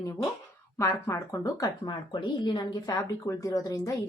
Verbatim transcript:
ನೀವು ಮಾರ್ಕ್ ಮಾಡಿಕೊಂಡು ಕಟ್ ಮಾಡ್ಕೊಳ್ಳಿ. ಇಲ್ಲಿ ನನಗೆ ಫ್ಯಾಬ್ರಿಕ್ ಉಳಿದಿರೋದ್ರಿಂದ